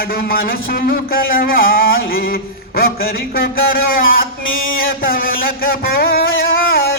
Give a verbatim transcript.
మనసులు కలవాలి, ఒకరికొకరు ఆత్మీయత వెలకపోయాలి.